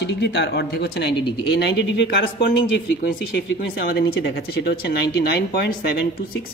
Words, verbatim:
Degree তার অর্ধেক হচ্ছে নাইনটি ডিগ্রি। এই নাইনটি ডিগ্রির কারেসপন্ডিং যে ফ্রিকোয়েন্সি সেই ফ্রিকোয়েন্সি আমাদের নিচে দেখাচ্ছে সেটা হচ্ছে ninety nine point seven two six